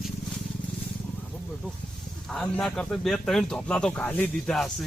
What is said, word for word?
આમ ના કરતા બે ત્રણ ધોપલા તો ગાલી દીધા હશે.